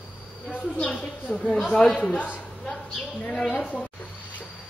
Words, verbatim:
So guys, all fruits.